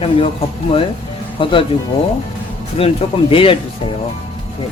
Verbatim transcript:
그럼 요 거품을 걷어주고 불은 조금 내려주세요.